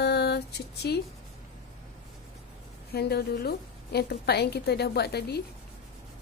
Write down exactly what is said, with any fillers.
uh, cuci handle dulu yang tempat yang kita dah buat tadi.